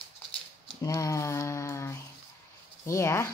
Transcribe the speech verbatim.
Nah, iya.